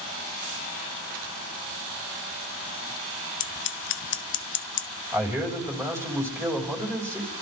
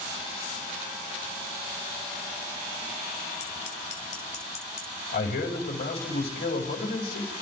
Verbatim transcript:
I hear that the master will scale one hundred six